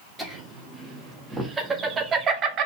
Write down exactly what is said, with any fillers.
(no speech)